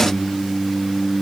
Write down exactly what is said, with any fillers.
(no speech)